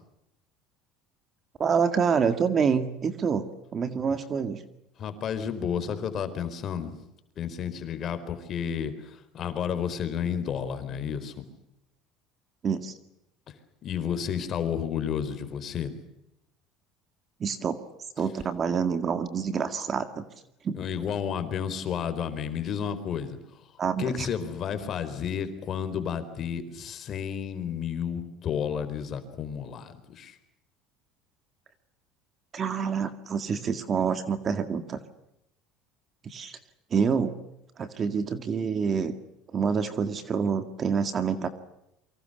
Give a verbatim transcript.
Fala, cara, eu tô bem. E tu? Como é que vão as coisas? Rapaz, de boa. Sabe o que eu tava pensando? Pensei em te ligar porque agora você ganha em dólar, não é isso? Isso. E você está orgulhoso de você? Estou. Estou trabalhando igual um desgraçado. Igual um abençoado, amém. Me diz uma coisa. O que que você Amém. vai fazer quando bater cem mil dólares acumulados? Cara, você fez uma ótima pergunta. Eu acredito que uma das coisas que eu tenho essa meta